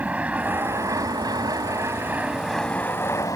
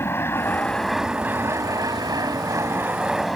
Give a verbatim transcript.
(no speech)